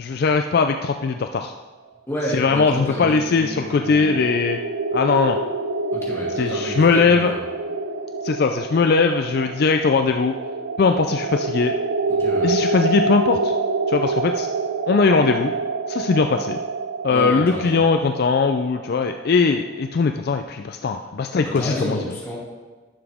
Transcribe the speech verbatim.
Je n'arrive pas avec trente minutes de retard. Ouais. C'est vraiment, je ne peux pas laisser sur le côté les... Ah non, non. Ok, ouais. C'est, je me lève, c'est ça, c'est je me lève, je vais direct au rendez-vous, peu importe si je suis fatigué. Okay, ouais. Et si je suis fatigué, peu importe. Tu vois, parce qu'en fait, on a eu rendez-vous, ça s'est bien passé. Euh, ouais, le ouais. client est content, ou tu vois, et, et, et tout on est content, et puis basta. Basta et quoi, c'est comment dire.